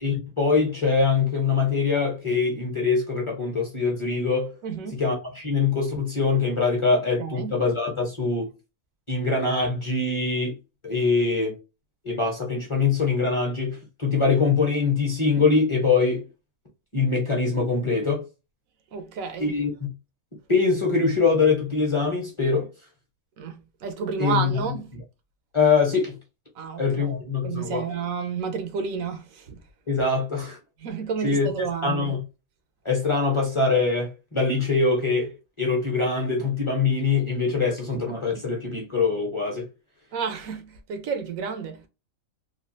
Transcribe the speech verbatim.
E poi c'è anche una materia che in tedesco, perché appunto studio a Zurigo, si Mh-mh. chiama Maschinenkonstruktion, che in pratica è Okay. tutta basata su ingranaggi e, e basta. Principalmente sono ingranaggi, tutti i vari componenti singoli e poi il meccanismo completo. Okay. E penso che riuscirò a dare tutti gli esami, spero. Mh. È il tuo primo E, anno? eh, sì, Ah, è il primo okay. anno che Quindi sono sei qua. una matricolina. Esatto. Come ti Sì, stai è trovando? strano, è strano passare dal liceo che ero il più grande, tutti i bambini, invece adesso sono tornato ad essere il più piccolo o quasi. Ah, perché eri più grande?